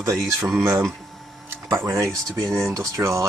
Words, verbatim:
These from um, back when I used to be in an industrial